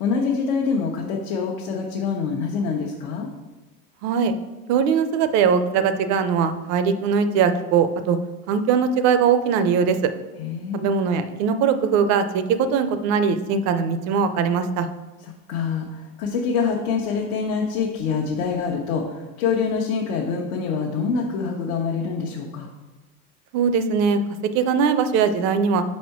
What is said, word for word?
同じ時代でも形や大きさが違うのはなぜなんですか？はい。恐竜の姿や大きさが違うのは大陸の位置や気候、あと環境の違いが大きな理由です。へえ、食べ物や生き残る工夫が地域ごとに異なり、進化の道も分かれました。そっか。化石が発見されていない地域や時代があると、恐竜の進化や分布にはどんな空白が生まれるんでしょうか？そうですね。化石がない場所や時代には